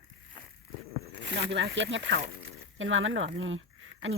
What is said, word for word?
น้องสิว่าเก็บเห็ดเถาเห็นว่ามันดอกไงอันนี้